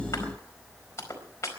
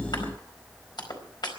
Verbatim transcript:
(no speech)